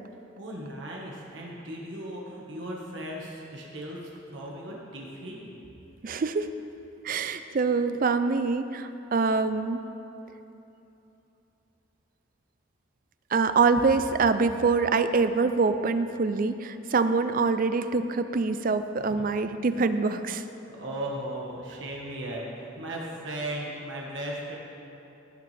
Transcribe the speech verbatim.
Oh, nice. And did you your friends steal from your tiffin? So for me, um, uh, always uh, before I ever open fully, someone already took a piece of uh, my tiffin box. Oh, same here. My friend, my best